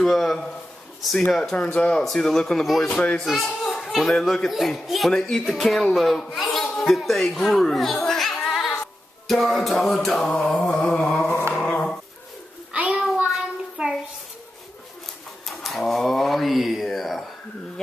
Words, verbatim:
to uh, see how it turns out. See the look on the boys' faces when they look at the when they eat the cantaloupe that they grew. Dun dun dun. I want first. Oh yeah.